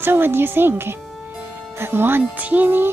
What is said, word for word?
So what do you think? One teeny